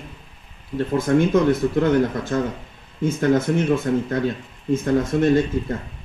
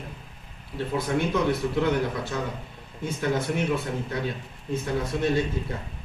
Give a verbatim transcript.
reforzamiento de la estructura de la fachada, instalación hidrosanitaria, instalación eléctrica,